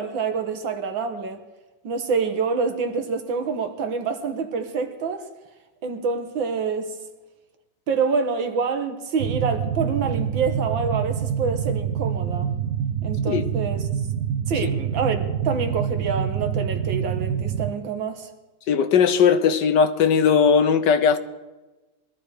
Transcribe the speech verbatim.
parece algo desagradable. No sé, yo los dientes los tengo como también bastante perfectos, entonces... Pero bueno, igual sí, ir a, por una limpieza o algo a veces puede ser incómoda. Entonces, sí. sí, a ver, también cogería no tener que ir al dentista nunca más. Sí, pues tienes suerte si no has tenido nunca que hacer